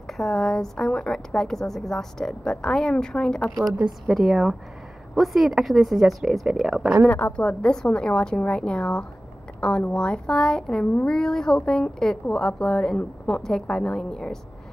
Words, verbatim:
because I went right to bed because I was exhausted. But I am trying to upload this video. We'll see. Actually, this is yesterday's video, but I'm going to upload this one that you're watching right now on Wi-Fi, and I'm really hoping it will upload and won't take five million years.